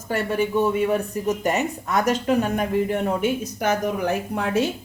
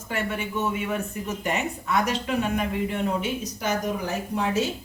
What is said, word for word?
ಸಬ್ಸ್ಕ್ರೈಬರಿಗೂ ವ್ಯೂವರ್ಸಿಗೂ thanks. ಆದಷ್ಟು ನನ್ನ video ನೋಡಿ ಇಷ್ಟ ಆದವರು ಲೈಕ್ ಮಾಡಿ.